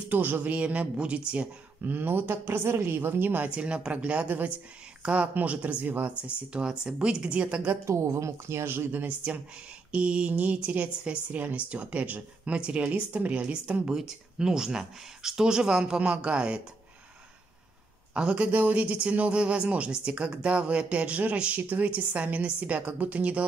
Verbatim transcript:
В то же время будете, ну, так прозорливо, внимательно проглядывать, как может развиваться ситуация, быть где-то готовым к неожиданностям и не терять связь с реальностью. Опять же, материалистом, реалистом быть нужно. Что же вам помогает? А вы когда увидите новые возможности, когда вы, опять же, рассчитываете сами на себя, как будто не должны